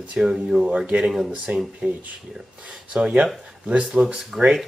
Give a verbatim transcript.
The two of you are getting on the same page here. So yep, list looks great.